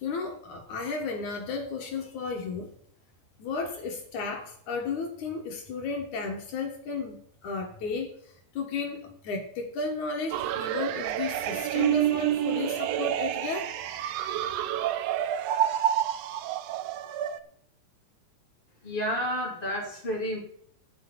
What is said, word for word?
You know, uh, I have another question for you. What steps uh, do you think students themselves can uh, take to gain practical knowledge even if the system does not fully support it yet? Yeah, that's very